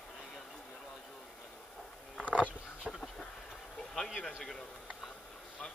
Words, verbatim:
Hangi inanca göre ama?